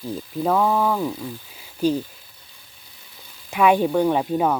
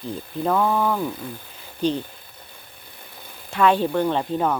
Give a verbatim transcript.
กีบพี่น้องที่ทายให้เบิ่งล่ะพี่น้อง